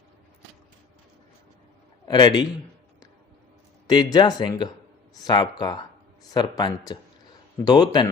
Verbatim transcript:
Ready. Teja Singh ਸਾਬਕਾ ਸਰਪੰਚ, ਦੋ ਤਿੰਨ